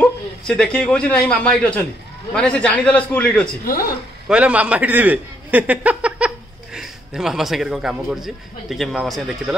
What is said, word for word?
से देखिए कहूँ ना मामा ये अच्छा माने से जानीदेला स्कूल ये अच्छी कहला मामा ये देवे मामा सागर कौन कम कर मामा सागे देखीदेला।